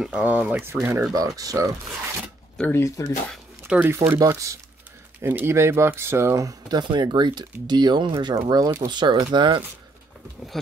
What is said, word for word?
on like three hundred bucks, so thirty, thirty, thirty, forty bucks in eBay bucks, so definitely a great deal. There's our relic. We'll start with that.